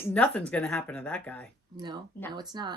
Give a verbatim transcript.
Nothing's going to happen to that guy. No, no, no, it's not.